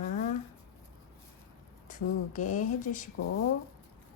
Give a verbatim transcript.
두 개 해주시고